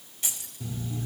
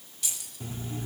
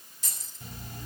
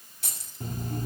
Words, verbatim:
(no speech)